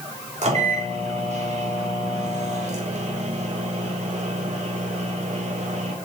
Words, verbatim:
(no speech)